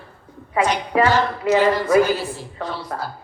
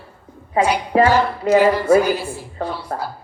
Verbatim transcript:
চারটা প্লেয়ার হয়ে গেছে সংস্থা।